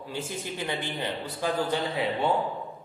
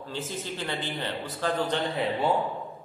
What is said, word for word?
Mississippi नदी है उसका जो जल है वो